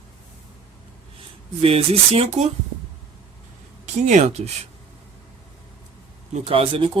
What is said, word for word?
vezes cinco, quinhentos. No caso, ele